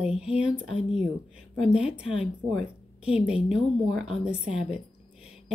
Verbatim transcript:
lay hands on you. From that time forth came they no more on the Sabbath.